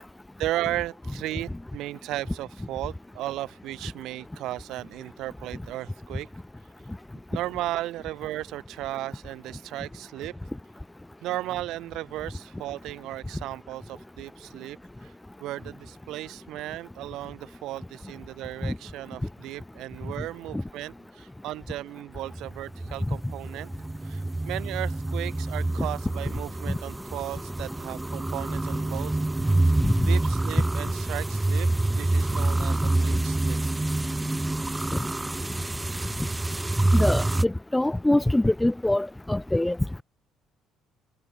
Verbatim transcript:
There are three main types of fault, all of which may cause an interplate earthquake: normal, reverse or thrust, and the strike slip. Normal and reverse faulting are examples of deep slip, where the displacement along the fault is in the direction of dip and where movement on them involves a vertical component. Many earthquakes are caused by movement on faults that have components on both deep slip and strike slip. This is known as a deep slip. The, the topmost brittle part of the earth